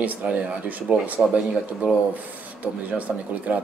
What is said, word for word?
straně, ať už to bylo oslabení, ať to bylo v tom, že nás tam několikrát